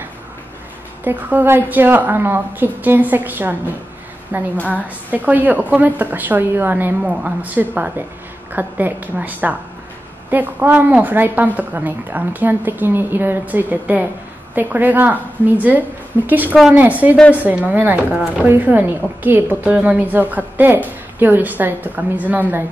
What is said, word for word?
でここが一応あのキッチンセクションになります。でこういうお米とか醤油はねもうあのスーパーで買ってきました。でここはもうフライパンとかねあの基本的にいろいろついてて、でこれが水、メキシコはね水道水飲めないからこういう風に大きいボトルの水を買って料理したりとか水飲んだり